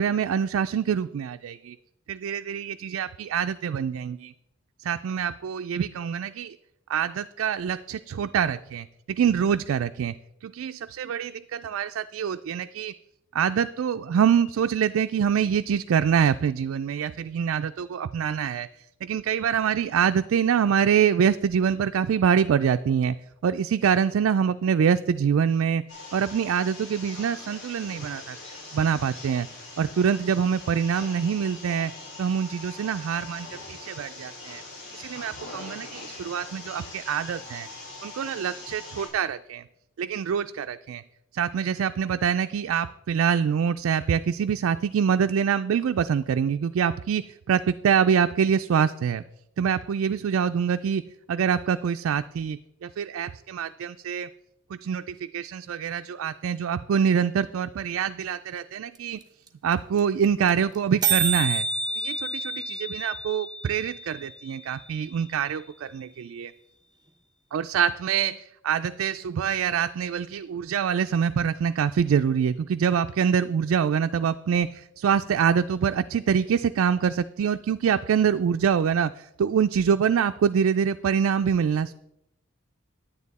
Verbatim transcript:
फिर हमें अनुशासन के रूप में आ जाएगी। फिर धीरे-धीरे ये चीज़ें आपकी आदतें बन जाएँगी। साथ में मैं आपको ये भी कहूँगा ना कि आदत का लक्ष्य छोटा रखें, लेकिन रोज़ का रखें। क्योंकि सबसे बड़ी दिक्कत हमारे साथ ये होती है ना कि आदत तो हम सोच लेते हैं कि हमें ये चीज़ करना है अपने जीवन में या फिर इन आदतों को अपनाना है। लेकिन कई बार हमारी आदतें ना हमारे व्यस्त जीवन पर काफ़ी भारी पड़ जाती हैं और इसी कारण से ना हम अपने व्यस्त जीवन में और अपनी आदतों के बीच ना संतुलन नहीं बना सक बना पाते हैं और तुरंत जब हमें परिणाम नहीं मिलते हैं तो हम उन चीज़ों से ना हार मानकर पीछे बैठ जाते हैं। इसीलिए मैं आपको कहूँगा ना कि शुरुआत में जो आपके आदत हैं उनको ना लक्ष्य छोटा रखें, लेकिन रोज़ का रखें। साथ में जैसे आपने बताया ना कि आप फ़िलहाल नोट्स ऐप या किसी भी साथी की मदद लेना बिल्कुल पसंद करेंगे क्योंकि आपकी प्राथमिकता अभी आपके लिए स्वास्थ्य है। तो मैं आपको ये भी सुझाव दूँगा कि अगर आपका कोई साथी या फिर ऐप्स के माध्यम से कुछ नोटिफ़िकेशंस वग़ैरह जो आते हैं, जो आपको निरंतर तौर पर याद दिलाते रहते हैं ना कि आपको इन कार्यों को अभी करना है, तो ये छोटी-छोटी चीज़ें भी ना आपको प्रेरित कर देती हैं काफ़ी उन कार्यों को करने के लिए। और साथ में आदतें सुबह या रात नहीं बल्कि ऊर्जा वाले समय पर रखना काफ़ी ज़रूरी है क्योंकि जब आपके अंदर ऊर्जा होगा ना तब अपने स्वास्थ्य आदतों पर अच्छी तरीके से काम कर सकती हैं और क्योंकि आपके अंदर ऊर्जा होगा ना तो उन चीज़ों पर ना आपको धीरे-धीरे परिणाम भी मिलना